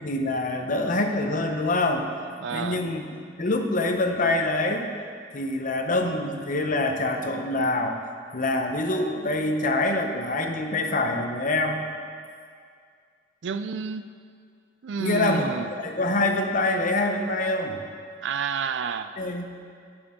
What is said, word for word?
thì là đỡ hát được hơn, đúng không? Thế À. nhưng cái lúc lấy vân tay đấy thì là đông, thế là trà trộn vào, là ví dụ tay trái là của anh nhưng tay phải là của em. Nhưng Nghĩa là một ừm, người có hai vân tay, lấy hai vân tay không? à. Ừ.